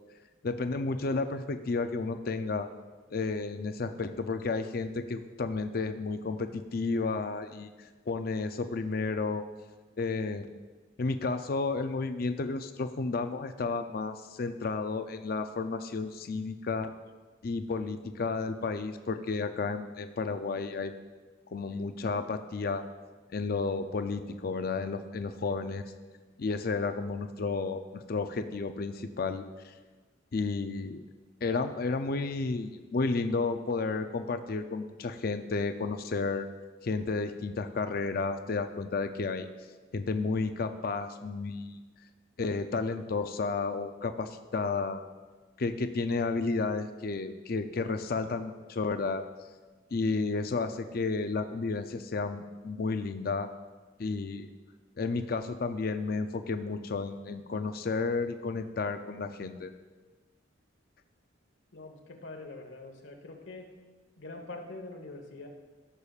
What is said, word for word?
Depende mucho de la perspectiva que uno tenga eh, en ese aspecto, porque hay gente que justamente es muy competitiva y pone eso primero. Eh, en mi caso, el movimiento que nosotros fundamos estaba más centrado en la formación cívica y política del país, porque acá en, en Paraguay hay como mucha apatía en lo político, ¿verdad? En los, en los jóvenes. Y ese era como nuestro, nuestro objetivo principal. Y era, era muy, muy lindo poder compartir con mucha gente, conocer gente de distintas carreras, te das cuenta de que hay gente muy capaz, muy eh, talentosa o capacitada, que, que tiene habilidades que, que, que resaltan mucho, ¿verdad? Y eso hace que la convivencia sea muy linda. Y en mi caso también me enfoqué mucho en, en conocer y conectar con la gente. No, pues qué padre, la verdad. O sea, creo que gran parte de la universidad